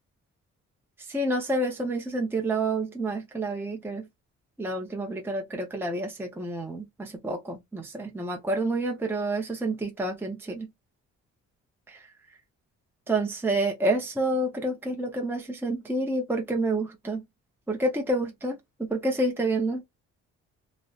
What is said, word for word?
Sí, no sé, eso me hizo sentir la última vez que la vi, que la última película creo que la vi hace como, hace poco, no sé, no me acuerdo muy bien, pero eso sentí, estaba aquí en Chile. Entonces, eso creo que es lo que me hace sentir y por qué me gusta. ¿Por qué a ti te gusta? ¿Y por qué seguiste viendo?